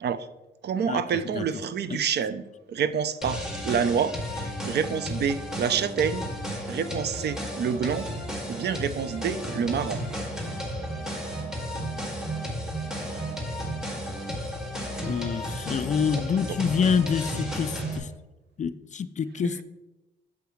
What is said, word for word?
Alors, comment D'accord, appelle-t-on le d'accord. fruit du chêne? Réponse A, la noix. Réponse B, la châtaigne. Réponse C, le gland. Ou bien réponse D, le marron. Et, et d'où tu viens de ce, que- ce- ce type de question?